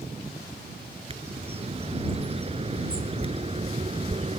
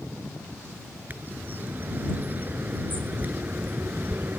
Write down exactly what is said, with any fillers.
(no speech)